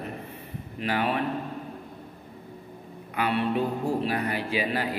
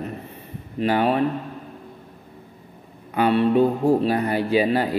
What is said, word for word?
naon amduhu ngahajana